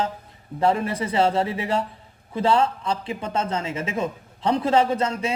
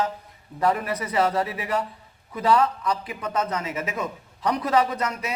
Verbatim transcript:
दारू नशे से आज़ादी देगा, खुदा आपके पता जानेगा। देखो हम खुदा को जानते हैं।